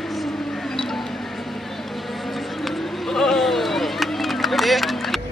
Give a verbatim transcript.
Oh. Ready?